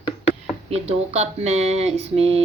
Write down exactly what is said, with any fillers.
ये दो कप मैं इसमें